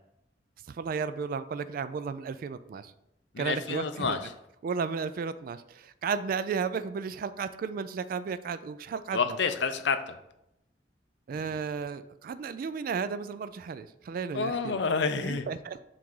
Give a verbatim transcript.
استغفر الله يا ربي، والله نقول لك العام والله من ألفين واثناش كان هذاك الوقت، والله من ألفين واثناش قعدنا عليها باك وباللي شحال قعدت كل ما نتلاقى به قعد وشحال قعدت وقتاش قعدت قعدتوا آه قعدنا اليومين هذا مازال ما رجعهاليش خلينا له